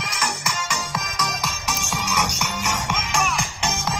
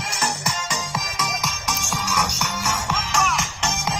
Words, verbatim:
(no speech)